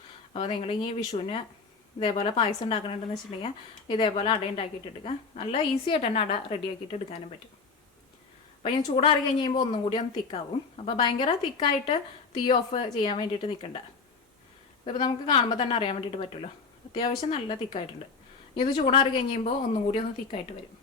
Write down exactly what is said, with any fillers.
അപ്പോൾ നിങ്ങളിനി വിഷുവിന് ഇതേപോലെ പായസം ഉണ്ടാക്കണമെന്ന് വെച്ചിട്ടുണ്ടെങ്കിൽ ഇതേപോലെ അട ഉണ്ടാക്കിയിട്ട് എടുക്കുക. നല്ല ഈസി ആയിട്ട് തന്നെ അട റെഡിയാക്കിയിട്ട് എടുക്കാനും പറ്റും. അപ്പോൾ ഞാൻ ചൂടാറി കഴിഞ്ഞ് കഴിയുമ്പോൾ ഒന്നും കൂടി ഒന്ന് തിക്കാവും. അപ്പോൾ ഭയങ്കര തിക്കായിട്ട് തീ ഓഫ് ചെയ്യാൻ വേണ്ടിയിട്ട് നിൽക്കണ്ട. ഇതിപ്പോൾ നമുക്ക് കാണുമ്പോൾ തന്നെ അറിയാൻ വേണ്ടിയിട്ട് പറ്റുമല്ലോ, അത്യാവശ്യം നല്ല തിക്കായിട്ടുണ്ട്. ഇത് ചൂടാറി കഴിഞ്ഞ് കഴിയുമ്പോൾ ഒന്നും കൂടി ഒന്ന് തിക്കായിട്ട് വരും.